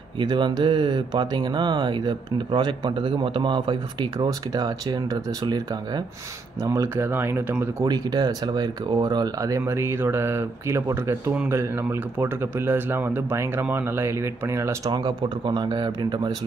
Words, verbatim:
இது வந்து பார்த்திங்கன்னா இதை இந்த ப்ராஜெக்ட் பண்ணுறதுக்கு மொத்தமாக ஃபைவ் ஃபிஃப்டி க்ரோர்ஸ் கிட்ட ஆச்சுன்றது சொல்லியிருக்காங்க. நம்மளுக்கு அதான் ஐநூற்றி ஐம்பது கோடி கிட்ட செலவாயிருக்கு ஓவரால். அதே மாதிரி இதோட கீழே போட்டிருக்க தூண்கள், நம்மளுக்கு போட்டிருக்க பில்லர்ஸ்லாம் வந்து பயங்கரமாக நல்லா எலிவேட் பண்ணி நல்லா ஸ்ட்ராங்காக போட்டிருக்கோம் நாங்கள் அப்படின்ற மாதிரி சொல்லி